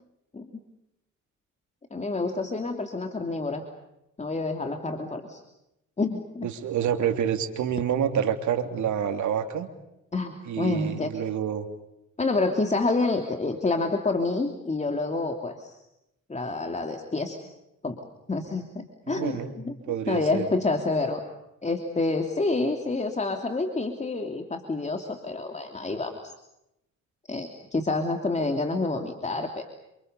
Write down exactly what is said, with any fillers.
A mí me gusta, soy una persona carnívora. No voy a dejar la carne por eso. Pues, o sea, prefieres tú mismo matar la car- la, la vaca Ah, bueno, y ya. luego, Bueno, pero quizás alguien que, que la mate por mí y yo luego, pues, la, la despiezo. Como, bueno, no podría había ser. escuchado ese verbo. Este, sí, sí, o sea, va a ser difícil y fastidioso, pero bueno, ahí vamos. Eh, quizás hasta me den ganas de vomitar,